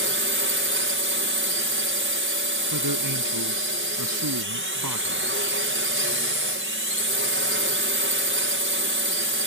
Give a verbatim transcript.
Feather angels assume body.